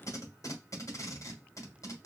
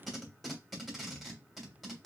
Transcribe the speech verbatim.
(no speech)